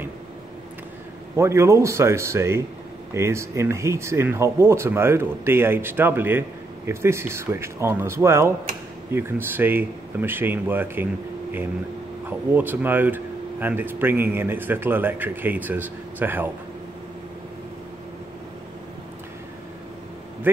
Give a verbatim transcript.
What you'll also see is in heat in hot water mode, or D H W, if this is switched on as well, you can see the machine working in hot water mode, and it's bringing in its little electric heaters to help.